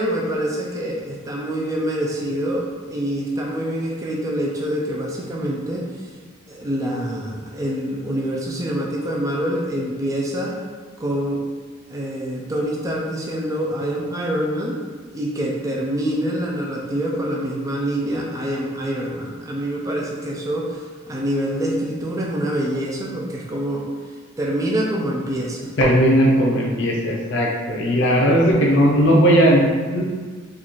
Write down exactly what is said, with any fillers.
Me parece que está muy bien merecido y está muy bien escrito el hecho de que básicamente la, el universo cinemático de Marvel empieza con eh, Tony Stark diciendo I am Iron Man y que termina la narrativa con la misma línea I am Iron Man. A mí me parece que eso a nivel de escritura es una belleza porque es como termina como empieza. Termina como empieza, exacto. Y la verdad es que no, no voy a